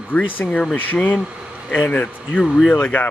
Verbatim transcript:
greasing your machine, and it you really got